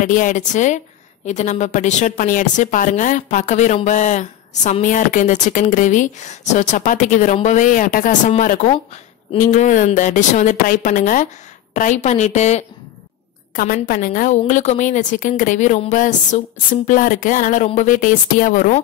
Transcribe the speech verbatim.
Ready ஆயிடுச்சு. இது நம்ம இப்போ டிஷ் அவுட் பண்ணியாயிடுச்சு. பாருங்க, பார்க்கவே ரொம்ப செம்மையா இருக்கு இந்த சிக்கன் கிரேவி. ஸோ சப்பாத்திக்கு இது ரொம்பவே அட்டகாசமா இருக்கும். நீங்களும் இந்த டிஷ்ஷை வந்து ட்ரை பண்ணுங்க. ட்ரை பண்ணிட்டு கமெண்ட் பண்ணுங்க. உங்களுக்குமே இந்த சிக்கன் கிரேவி ரொம்ப சிம்பிளா இருக்கு, அதனால ரொம்பவே டேஸ்டியா வரும்.